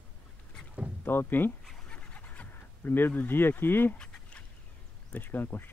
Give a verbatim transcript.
Top, hein? Primeiro do dia aqui. Pescando com